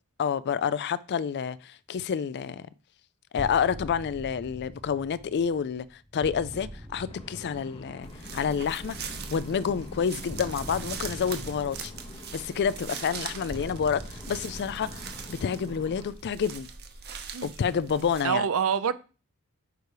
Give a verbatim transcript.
اه بر- اروح حاطه ال- كيس ال اقرا طبعا ال- المكونات ايه والطريقه ازاي، احط الكيس على ال- على اللحمه وادمجهم كويس جدا مع بعض. ممكن ازود بهاراتي، بس كده بتبقى فعلا اللحمه مليانه بهارات، بس بصراحه بتعجب الولاد وبتعجبني وبتعجب بابانا يعني. هو هو برضه